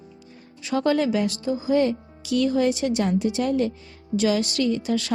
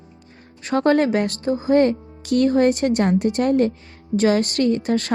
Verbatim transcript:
সকলে ব্যস্ত হয়ে কি হয়েছে জানতে চাইলে জয়শ্রী তার